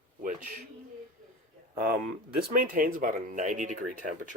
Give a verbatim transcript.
which um, this maintains about a ninety degree temperature.